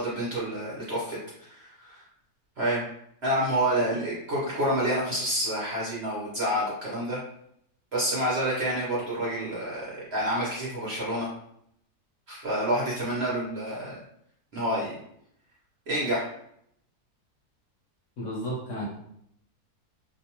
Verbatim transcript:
بنته اللي توفت. فاهم؟ نعم، هو ال- ال- الكورة مليانة قصص حزينة وتزعل والكلام ده، بس مع ذلك يعني برضو الراجل آه، يعني عمل كتير في برشلونة، فالواحد يتمنى له ال- ان هو ي- ينجح. بالظبط يعني.